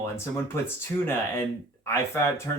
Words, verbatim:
and someone puts tuna, and I found turned